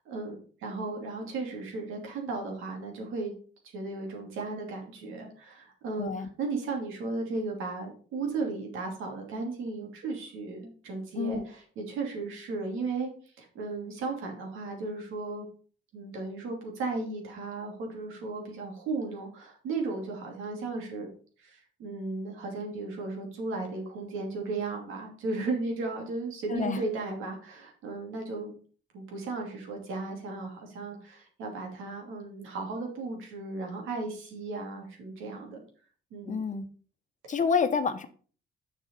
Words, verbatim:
嗯，然后然后确实是人看到的话，那就会觉得有一种家的感觉。嗯，对。那你像你说的这个把屋子里打扫得干净、有秩序、整洁，嗯。也确实是。因为，嗯，相反的话就是说，嗯，等于说不在意它，或者说比较糊弄，那种就好像像是嗯，好像比如说说租来的一个空间就这样吧，就是你只要就随便对。对待吧。嗯，那就不不像是说家，像好像要把它，嗯，好好地布置，然后爱惜呀什么这样的，嗯。嗯，其实我也在网上